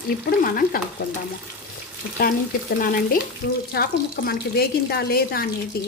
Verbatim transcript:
ఇప్పుడు మనం కలుపుకుందాము. ఇట్లా నుంచి చెప్తున్నానండి. చేప ముక్క మనకి వేగిందా లేదా అనేది